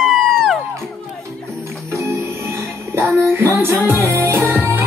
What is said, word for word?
나는 멈춰